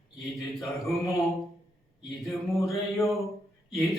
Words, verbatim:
இது தகுமோ, இது முறையோ, இது